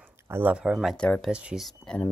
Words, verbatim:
I love her, my therapist. She's an amazing